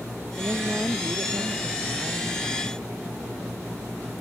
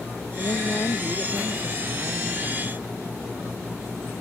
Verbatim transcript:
Teman-teman,